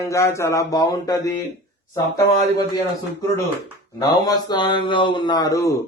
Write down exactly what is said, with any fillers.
చాలా బాగుంటది. సప్తమాధిపతి అయిన శుక్రుడు నవమ స్థానంలో ఉన్నారు.